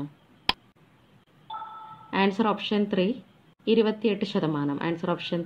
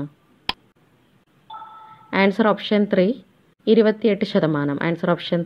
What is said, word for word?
Answer option three ഇരുപത്തിയെട്ട് ശതമാനം. Answer option